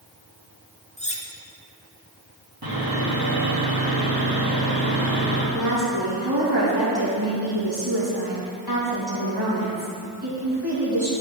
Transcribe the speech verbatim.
Lastly, however effective may be the suicide, absent in romance, it completely destroys